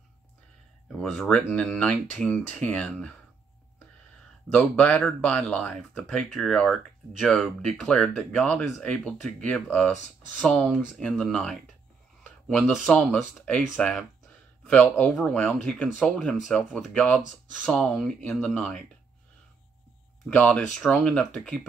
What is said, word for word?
It was written in nineteen ten. Though battered by life, the patriarch Job declared that God is able to give us songs in the night. When the psalmist Asaph felt overwhelmed, he consoled himself with God's song in the night. God is strong enough to keep